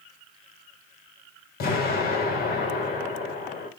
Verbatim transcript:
(no speech)